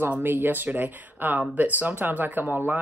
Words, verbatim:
on me yesterday. Um, but sometimes I come on live